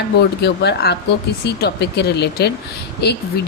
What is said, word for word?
board के ऊपर आपको किसी टॉपिक के रिलेटेड एक वीडियो